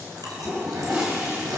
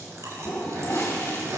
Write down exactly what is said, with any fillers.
(no speech)